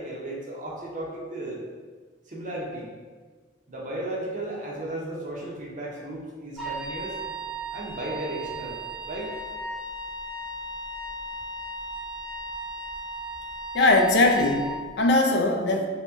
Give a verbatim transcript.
It's oxytocin similarity. The biological as well as the social feedback loops is continuous and bidirectional, right? Yeah, exactly. And also, then